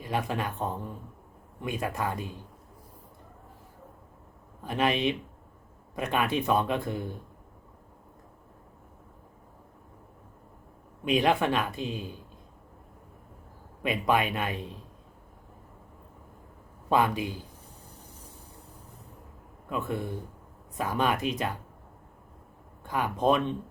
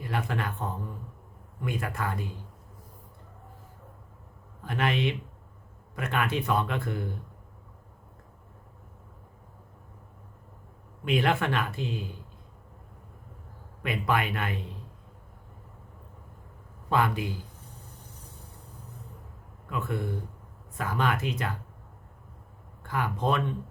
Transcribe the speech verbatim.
ลักษณะของมีศรัทธาดีในประการที่สองก็คือมีลักษณะที่เป็นไปในความดีก็คือสามารถที่จะข้ามพ้น